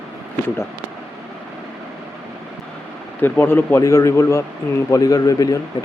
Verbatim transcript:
কিছুটা। এরপর হলো পলিগার রিভলভার পলিগার রেবেলিয়ন।